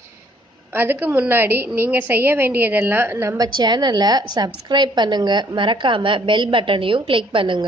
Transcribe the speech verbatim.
அதுக்கு முன்னாடி நீங்கள் செய்ய வேண்டியதெல்லாம் நம்ம சேனலை சப்ஸ்கிரைப் பண்ணுங்கள், மறக்காமல் பெல் பட்டனையும் கிளிக் பண்ணுங்கள்.